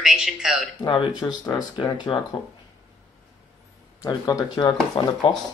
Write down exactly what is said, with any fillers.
confirmation code. Now we choose the scan Q R code. Now we got the Q R code from the box.